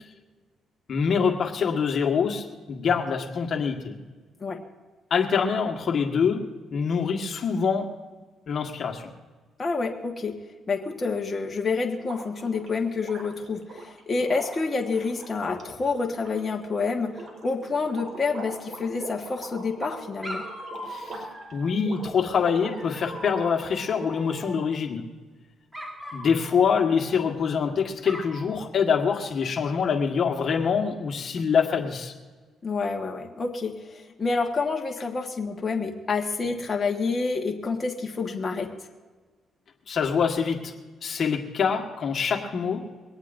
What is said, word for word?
Mais repartir de zéro s garde la spontanéité. Ouais. Alterner entre les deux nourrit souvent l'inspiration. Ah ouais, OK. Bah, écoute, heu, je je verrai du coup en fonction des poèmes que je retrouve. Et est-ce qu'il y a des risques, hein, à trop retravailler un poème, au point de perdre, bah, ce qui faisait sa force au départ finalement? Oui, trop travailler peut faire perdre la fraîcheur ou l'émotion d'origine. Des fois, laisser reposer un texte quelques jours aide à voir si les changements l'améliorent vraiment ou s'ils l'affadissent. Ouais, ouais, ouais, OK. Mais alors comment je vais savoir si mon poème est assez travaillé et quand est-ce qu'il faut que je m'arrête? Ça se voit assez vite. C'est le cas quand chaque mot